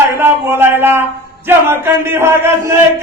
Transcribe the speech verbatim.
बोलायला जमखंडी भागात नाही